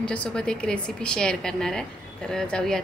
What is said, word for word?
तुमच्यासोबत एक recipe share करणार आहे, तर जाऊया